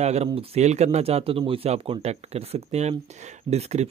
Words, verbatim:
अगर हम सेल करना चाहते हो तो मुझसे आप कांटेक्ट कर सकते हैं। डिस्क्रिप्शन